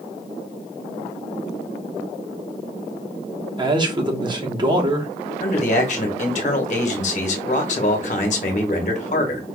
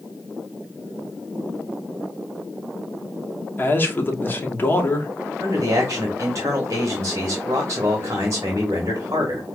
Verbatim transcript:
As for the missing daughter... Under the action of internal agencies, rocks of all kinds may be rendered harder.